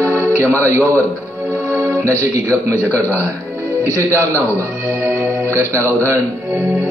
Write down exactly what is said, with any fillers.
कि हमारा युवा वर्ग नशे की गिरफ्त में जकड़ रहा है, इसे त्यागना होगा। कृष्णा का उदाहरण